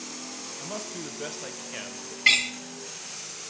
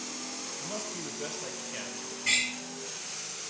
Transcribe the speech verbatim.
I must do the best I can.